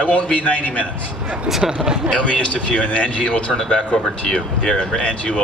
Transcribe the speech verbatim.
It won't be ninety minutes. It'll be just a few, and Angie will turn it back over to you. Here, Angie will.